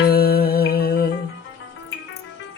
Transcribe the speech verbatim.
(no speech)